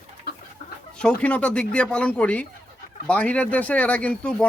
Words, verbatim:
শৌখিনতার দিক দিয়ে পালন করি, বাহিরের দেশে এরা কিন্তু